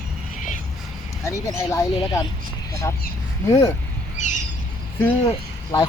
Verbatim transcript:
อันนี้เป็นไฮไลท์เลยแล้วกันนะครับมือคือหลาย